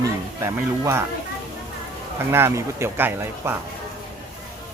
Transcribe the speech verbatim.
มีแต่ไม่รู้ว่าข้างหน้ามีก๋วยเตี๋ยวไก่อะไรหรือเปล่า